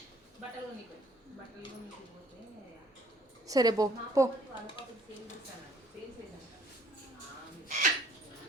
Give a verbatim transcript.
సరే పో పో